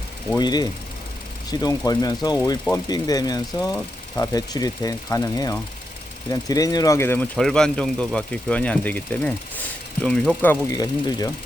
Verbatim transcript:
오일이 시동 걸면서 오일 펌핑 되면서 다 배출이 되, 가능해요. 그냥 드레인으로 하게 되면 절반 정도밖에 교환이 안 되기 때문에 좀 효과 보기가 힘들죠.